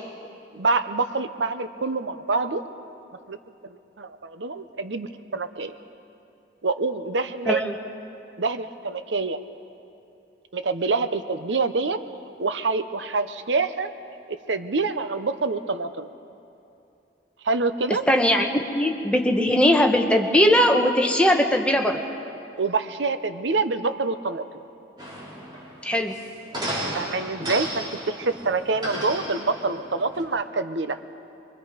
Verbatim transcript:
بخلط بعمل كله مع بعضه، بخلط مع بعضهم، اجيب السمكيه واقوم دهنه دهنه السمكيه متبلاها بالتتبيله ديت وحاشياها التتبيله مع البصل والطماطم. حلو كده. استني، يعني انت بتدهنيها بالتتبيله وتحشيها بالتتبيله برضه؟ وبحشيها تتبيله بالبصل والطماطم. حلو. فاهمين ازاي؟ فانت بتحشي السمكيه من جوه بالبصل والطماطم مع التتبيله.